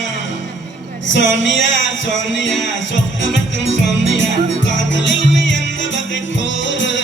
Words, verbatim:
Sonia, Sonia, Sonia, Sonia,